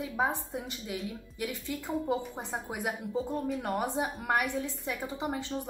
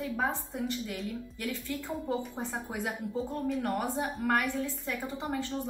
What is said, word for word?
gostei bastante dele. Ele fica um pouco com essa coisa um pouco luminosa, mas ele seca totalmente nos